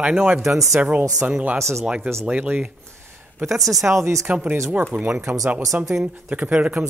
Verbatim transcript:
I know I've done several sunglasses like this lately, but that's just how these companies work. When one comes out with something, their competitor comes